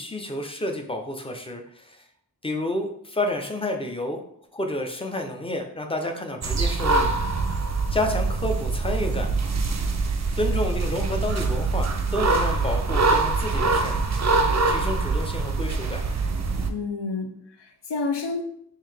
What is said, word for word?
需求设计保护措施，比如发展生态旅游或者生态农业，让大家看到直接收益，加强科普参与感，尊重并融合当地文化，都能让保护变成自己的事儿，提升主动性和归属感。嗯，像生